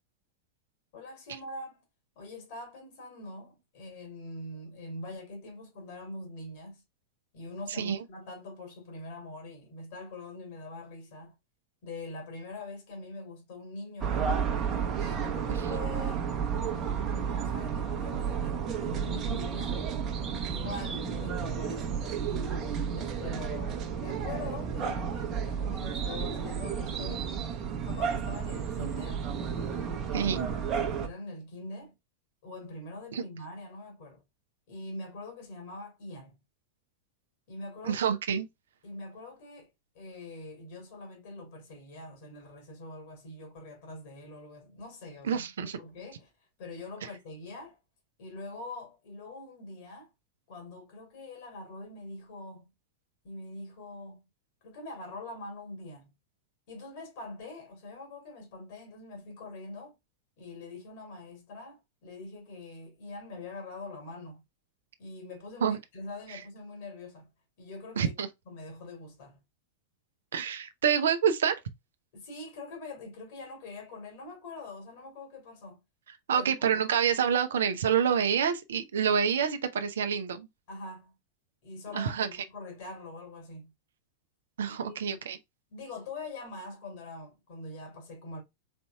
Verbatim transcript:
Hola, Xiomara. Oye, estaba pensando en, en, vaya, qué tiempos cuando éramos niñas y uno se Sí, emociona tanto por su primer amor y me estaba acordando y me daba risa de la primera vez que a mí me gustó un niño y fue, espérate, ¿por qué no se abre? Igual, este, pero me acuerdo que cuando estaba, cuando estaba yo de soltera ey, era en el kinder o en primero de primaria, no me acuerdo. Y me acuerdo que se llamaba Ian. Y me acuerdo que, ok, y me acuerdo que eh, yo solamente lo perseguía, o sea, en el receso o algo así, yo corría atrás de él o algo así. No sé, o sea, no sé por qué, pero yo lo perseguía. Y luego, y luego un día, cuando creo que él agarró y me dijo, y me dijo, creo que me agarró la mano un día. Y entonces me espanté, o sea, yo me acuerdo que me espanté, entonces me fui corriendo y le dije a una maestra, le dije que Ian me había agarrado la mano. Y me puse muy ok. estresada y me puse muy nerviosa. Y yo creo que me dejó de gustar. ¿Te dejó de gustar? Sí, creo que me- creo que ya no quería con él, no me acuerdo, o sea, no me acuerdo qué pasó. Ah, ok, pero Pero, nunca habías hablado con él, solo lo veías y lo veías y te parecía lindo. ajá. Y solo me Ok, quería corretearlo o algo así. ok, Y ok. digo, tuve ya más cuando era, cuando ya pasé como al